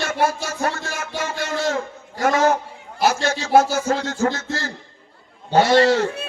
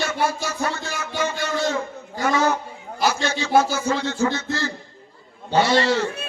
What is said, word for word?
পঞ্চায়েত সমিতির একটাও কেউ নেই কেন? আজকে কি পঞ্চায়েত সমিতির ছুটির দিন? ভাই